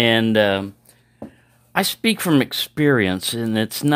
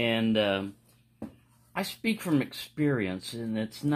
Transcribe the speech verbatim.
And um, I speak from experience, and it's